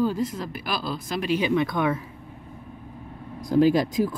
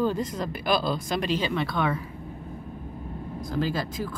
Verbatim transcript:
Oh, this is a... Uh-oh, somebody hit my car. Somebody got too close.